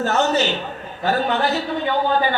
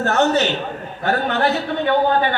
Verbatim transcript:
जाऊन दे, कारण मगाशी तुम्ही घेऊ होत्या